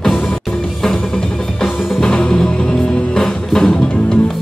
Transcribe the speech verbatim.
(no speech)